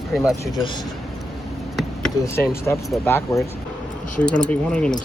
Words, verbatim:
Pretty much you just do the same steps but backwards. So you're going to be wanting an